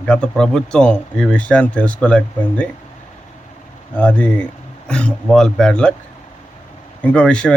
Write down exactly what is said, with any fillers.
గత ప్రభుత్వం ఈ విషయాన్ని తెలుసుకోలేకపోయింది. అది వాళ్ళ బ్యాడ్ లక్. ఇంకో విషయం